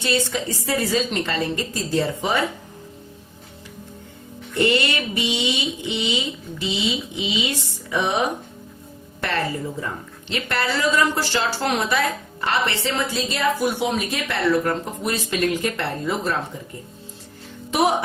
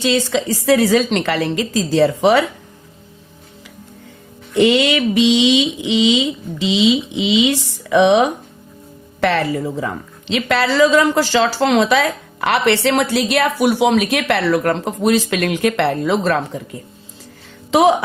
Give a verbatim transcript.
इसका इससे रिजल्ट निकालेंगे। Therefore A B E D is a parallelogram. ये पैरेललोग्राम का शॉर्ट फॉर्म होता है, आप ऐसे मत लिखिए, आप फुल फॉर्म लिखिए पैरेललोग्राम का, पूरी स्पेलिंग लिखिए पैरेललोग्राम करके। तो